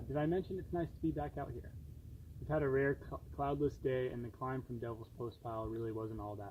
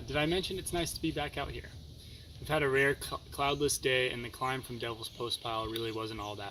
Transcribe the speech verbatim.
Did I mention it's nice to be back out here? We've had a rare cl- cloudless day, and the climb from Devil's Postpile really wasn't all that